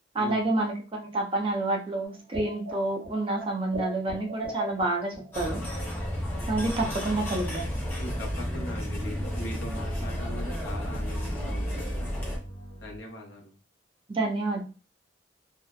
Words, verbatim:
హ్మ్. అలాగే మనకి కొన్ని తప్పని అలవాట్లు, స్క్రీన్‌తో ఉన్న సంబంధాలు ఇవన్నీ కూడా చాలా బాగా చెప్పారు. మళ్ళీ తప్పకుండా కలుద్దాం. హ్మ్. తప్పకుండా అండి. మీతో మీతో మాట్లాడడం గూడా చాలా ఆనందంగా ఉంది. ధన్యవాదాలు. ధన్యవాదాలు.